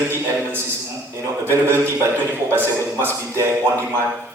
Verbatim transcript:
elements is, you know, availability by twenty-four by seven, must be there on demand.